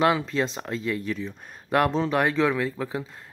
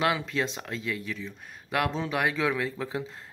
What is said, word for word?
piyasaya giriyor. Daha bunu dahi görmedik. Bakın